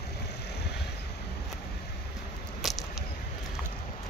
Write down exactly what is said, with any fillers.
(no speech)